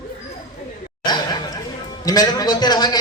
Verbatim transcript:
ನಿಮ್ಮೆಲ್ಲರಿಗೂ ಗೊತ್ತಿರೋ ಹಾಗೆ